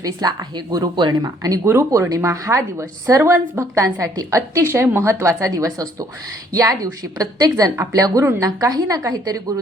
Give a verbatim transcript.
ला आहे गुरुपौर्णिमा आणि गुरुपौर्णिमा हा दिवस सर्व भक्तांसाठी अतिशय महत्त्वाचा दिवस असतो। या दिवशी प्रत्येक जण आपल्या गुरूंना काही ना काहीतरी गुरु